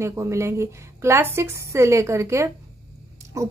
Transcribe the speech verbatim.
को मिलेंगी। Class six से लेकर के